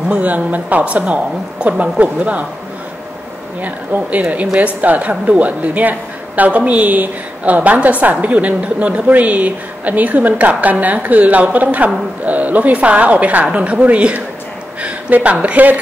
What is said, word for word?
เมืองมันตอบสนองคนบางกลุ่มหรือเปล่าเนี่ยลงเออ invest ทางด่วนหรือเนี่ยเราก็มีบ้านจัดสรรไปอยู่ในนนทบุรีอันนี้คือมันกลับกันนะคือเราก็ต้องทำรถไฟฟ้าออกไปหานนทบุรีในต่างประเทศ